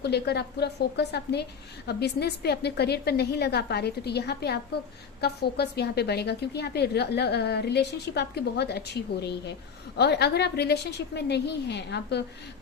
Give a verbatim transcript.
को लेकर आप पूरा फोकस अपने बिजनेस पे, अपने करियर पे नहीं लगा पा रहे थे, तो यहाँ पे आपका फोकस यहाँ पे बढ़ेगा, क्योंकि यहाँ पे रिलेशनशिप आपकी बहुत अच्छी हो रही है। और अगर आप रिलेशनशिप में नहीं हैं, आप